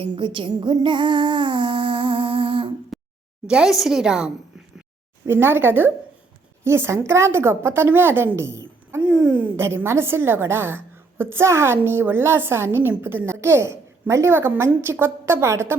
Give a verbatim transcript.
చెంగు చెంగున. జై శ్రీరామ్. విన్నారు కదూ, ఈ సంక్రాంతి గొప్పతనమే అదండి. అందరి మనసుల్లో కూడా ఉత్సాహాన్ని ఉల్లాసాన్ని నింపుతుంది. ఓకే, మళ్ళీ ఒక మంచి కొత్త పాటతో